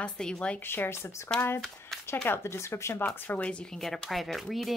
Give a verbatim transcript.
Ask that you like, share, subscribe. Check out the description box for ways you can get a private reading.